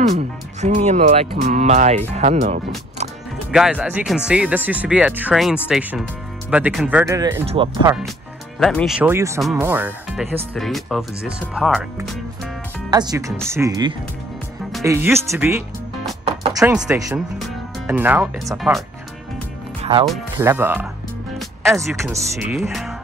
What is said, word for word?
Premium like my Hanno. Guys, as you can see, this used to be a train station, but they converted it into a park. Let me show you some more the history of this park. As you can see, it used to be a train station, and now it's a park. How clever. As you can see,